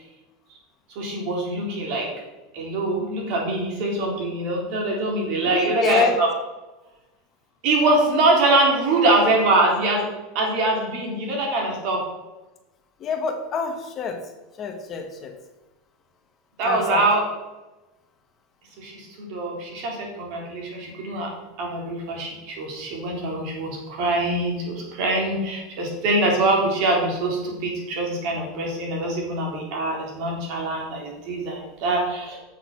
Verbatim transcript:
So she was looking like, hello, look at me, say something, you know, tell, tell me the lie, you know, that kind of stuff. It was nonchalant, rude as ever, as he has, as he has been, you know, that kind of stuff. Yeah, but oh shit, shit, shit, shit. That was That's sad. how. So she stood up. She just said congratulations. She couldn't have, have a breakfast. She, she was she went around. She was crying. She was crying. She was telling us how could she have been so stupid to trust this kind of person that doesn't even have a heart, that's nonchalant, that is this and that.